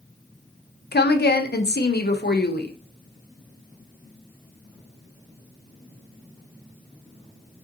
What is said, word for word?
Come again and see me before you leave.